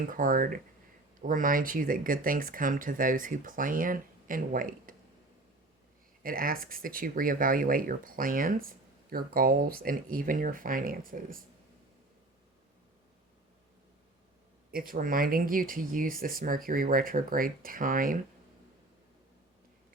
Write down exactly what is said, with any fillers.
card reminds you that good things come to those who plan and wait. It asks that you reevaluate your plans, your goals, and even your finances. It's reminding you to use this Mercury retrograde time